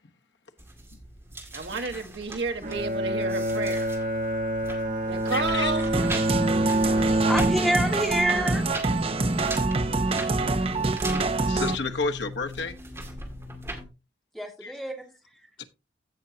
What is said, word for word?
I wanted to be here to be able to hear her prayer. Nicole? I'm here, I'm here. Sister Nicole, it's your birthday? Yes, it is.